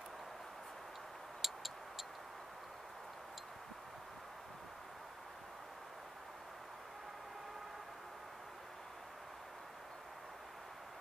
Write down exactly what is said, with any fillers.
(no speech)